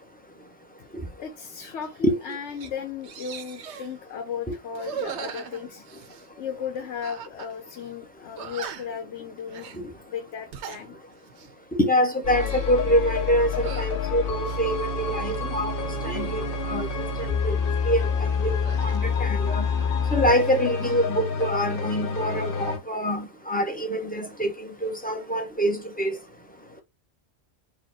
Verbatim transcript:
It's shocking, and then you think about all the other things you could have uh, seen, uh, you could have been doing with that time. Yeah, so that's a good reminder. Sometimes you don't even realize how much time you uh, just uh, give and you understand. Uh, so, like uh, reading a book or going for a walk uh, or even just taking to someone face to face.